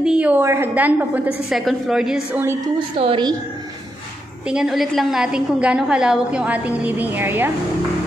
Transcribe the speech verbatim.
Your hagdan papunta sa second floor. This is only two story. Tingnan ulit lang natin kung gaano kalawak yung ating living area.